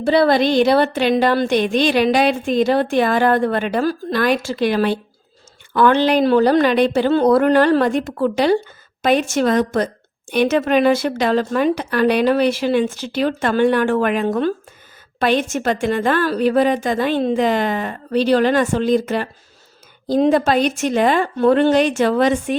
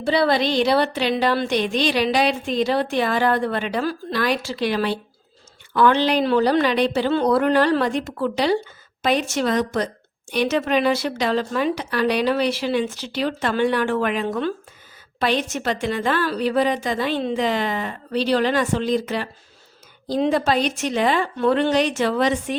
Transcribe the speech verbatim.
பிப்ரவரி இருபத்தி ரெண்டாம் தேதி ரெண்டாயிரத்தி இருபத்தி ஆறாவது வருடம் ஞாயிற்றுக்கிழமை ஆன்லைன் மூலம் நடைபெறும் ஒரு நாள் மதிப்பு கூட்டல் பயிற்சி வகுப்பு entrepreneurship development and innovation institute Tamil Nadu வழங்கும் பயிற்சி பற்றின தான் விவரத்தை தான் இந்த வீடியோவில் நான் சொல்லியிருக்கிறேன். இந்த பயிற்சியில் முருங்கை, ஜவ்வரிசி,